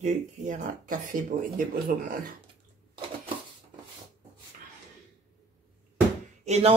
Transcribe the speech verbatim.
deux cuillères à café pour aider au monde. Et non,